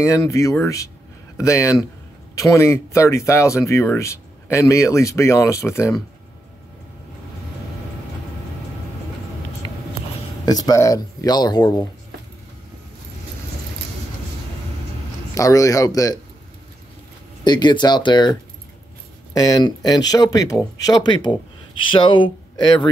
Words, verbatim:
viewers than twenty, thirty thousand viewers and me at least be honest with them. It's bad. Y'all are horrible. I really hope that it gets out there and and show people, show people, show every